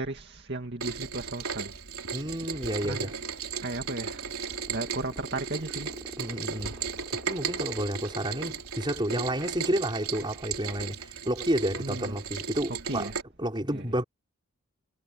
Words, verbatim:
series yang di Disney Plus sama sekali. Hmm, iya iya. Kayak apa ya? Nggak, kurang tertarik aja sih. Hmm. Mungkin kalau boleh aku saranin bisa tuh. Yang lainnya singkirin lah itu apa itu yang lainnya. Loki aja ditonton hmm. Loki. Itu Loki, ya? Loki itu yeah. bagus.